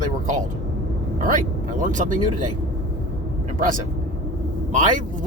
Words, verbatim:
they were called. All right, I learned something new today. Impressive. My